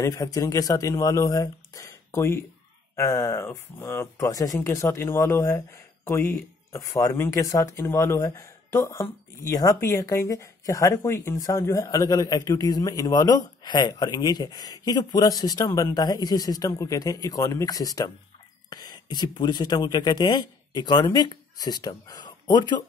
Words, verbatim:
Manufacturing के साथ involve है, कोई प्रोसेसिंग के साथ इन्वॉल्व है, कोई फार्मिंग के साथ इन्वॉल्व है। तो हम यहाँ पे यह कहेंगे कि हर कोई इंसान जो है अलग अलग एक्टिविटीज में इन्वॉल्व है और एंगेज है। ये जो पूरा सिस्टम बनता है, इसी सिस्टम को कहते हैं इकोनॉमिक सिस्टम। इसी पूरे सिस्टम को क्या कहते हैं? Economic system. और जो